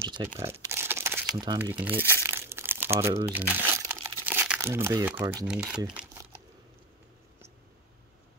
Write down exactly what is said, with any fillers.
Tech Pack. Sometimes you can hit autos and memorabilia cards in these too.